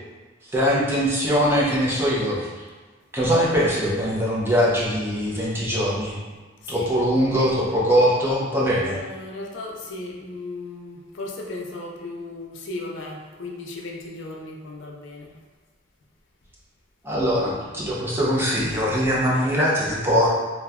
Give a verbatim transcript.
se ha intenzione, che ne so io, cosa ne pensi di organizzare un viaggio di venti giorni? Troppo lungo, troppo corto? Va bene. Eh, in realtà sì, mm, forse pensavo più, sì, vabbè, quindici venti giorni può andare bene. Allora, ti do questo consiglio, arrivi a Manila, ti riporti